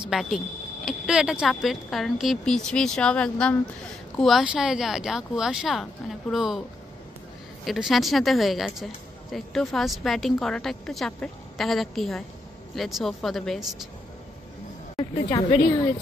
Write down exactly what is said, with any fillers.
Batting একটু এটা চাপের, কারণ কি পিচ পিচ সব একদম কুয়াশায়, যা যা কুয়াশা মানে পুরো একটু স্যাঁত স্যাঁতে হয়ে গেছে, তো একটু ফার্স্ট ব্যাটিং করাটা একটু চাপের, দেখা যাক কি হয়, let's hope for the best. একটু চাপেরই হয়েছে।